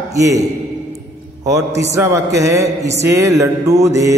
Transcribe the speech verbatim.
ये। और तीसरा वाक्य है इसे लड्डू दे